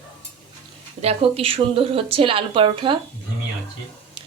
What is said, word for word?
দেখো কি সুন্দর হচ্ছে আলু পরোটা। ধিমি আছে।